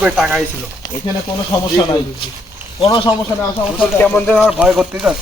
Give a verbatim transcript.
টাকাই ছিল, এখানে কোনো সমস্যা নাই, কোনো সমস্যা নাই। আসো আমার সাথে। কেমন যেন আর ভয় করতে যাচ্ছে।